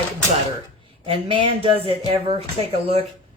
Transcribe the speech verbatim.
butter. And man, does it ever take a look